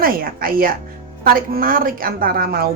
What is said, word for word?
ya, kayak tarik menarik antara mau